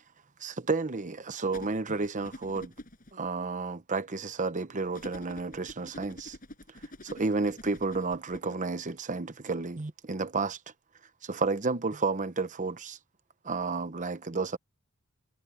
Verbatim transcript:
Certainly, so many traditional food uh, practices are deeply rooted in a nutritional science. So even if people do not recognize it scientifically in the past, so for example, fermented foods uh, like those